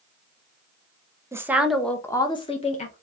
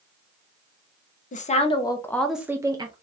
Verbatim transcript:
The sound awoke all the sleeping